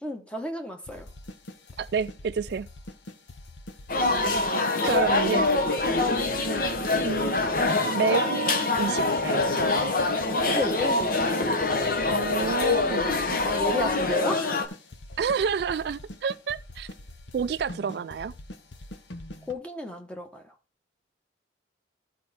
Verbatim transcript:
응, 저 생각났어요. 아, 네, 해주세요. 네, 이십. 예리하신데요? 고기가 들어가나요? 고기는 안 들어가요.